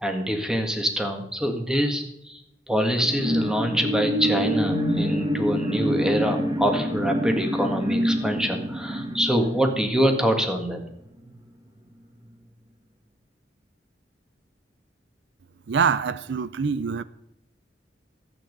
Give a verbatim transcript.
and defense system. So these policies launched by China into a new era of rapid economy expansion. So what are your thoughts on that? Yeah, absolutely. You have